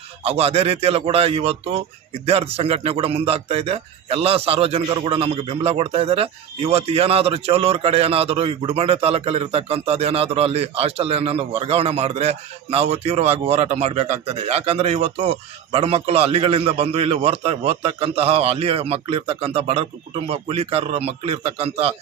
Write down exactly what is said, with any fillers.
ಹಾಗೂ ಅದೇ ರೀತಿಯಲ್ಲೂ ಕೂಡ ಇವತ್ತು ವಿದ್ಯಾರ್ಥಿ ಸಂಘಟನೆ ಕೂಡ ಮುಂದಾಗ್ತಾ ಇದೆ. ಎಲ್ಲ ಸಾರ್ವಜನಿಕರು ಕೂಡ ನಮಗೆ ಬೆಂಬಲ ಕೊಡ್ತಾ ಇದ್ದಾರೆ. ಇವತ್ತು ಏನಾದರೂ ಚೋಲೂರು ಕಡೆ ಏನಾದರೂ ಈ ಗುಡಿಬಂಡೆ ತಾಲೂಕಲ್ಲಿ ಇರತಕ್ಕಂಥದ್ದು ಏನಾದರೂ ಅಲ್ಲಿ ಹಾಸ್ಟೆಲ್ ಏನಾದರೂ ವರ್ಗಾವಣೆ ಮಾಡಿದ್ರೆ ನಾವು ತೀವ್ರವಾಗಿ ಹೋರಾಟ ಮಾಡಬೇಕಾಗ್ತದೆ. ಯಾಕಂದರೆ ಇವತ್ತು ಬಡ ಮಕ್ಕಳು ಹಳ್ಳಿಗಳಿಂದ ಬಂದು ಇಲ್ಲಿ ಓದ್ತಾ ಓದ್ತಕ್ಕಂತಹ ಹಳ್ಳಿಯ ಮಕ್ಕಳು ಇರ್ತಕ್ಕಂಥ ಬಡ ಕುಟುಂಬ ಕೂಲಿಕಾರರ ಮಕ್ಕಳು ಇರ್ತಕ್ಕಂಥ